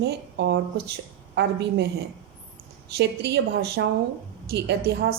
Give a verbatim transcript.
और कुछ अरबी में हैं। क्षेत्रीय भाषाओं की इतिहास